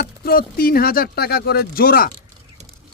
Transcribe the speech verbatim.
মাত্র তিন হাজার টাকা করে জোড়া।